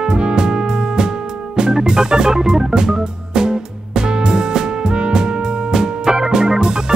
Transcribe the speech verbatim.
(no speech)